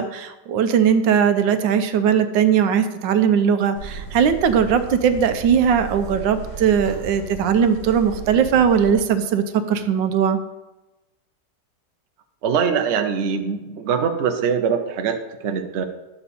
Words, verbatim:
وقُلت إن أنت دلوقتي عايش في بلد تانية وعايز تتعلّم اللغة، هل أنت جرّبت تبدأ فيها أو جرّبت آآ تتعلّم بطُرق مختلفة والّا لسه بس بتفكّر في الموضوع؟ والله لأ، يعني جرّبت، بس هي جرّبت حاجات كانت